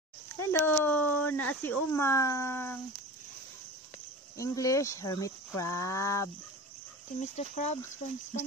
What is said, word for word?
Hello, na si Umang. English hermit crab. Si Mister Krabs from Spain.